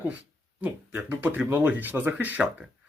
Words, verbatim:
ну, якби потрібно логічно захищати.